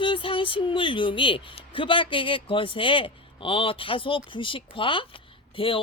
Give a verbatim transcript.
상식물 유미 그 밖의 것에 어, 다소 부식화 되어